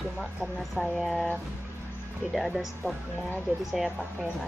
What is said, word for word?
cuma karena saya tidak ada stoknya jadi saya pakai yang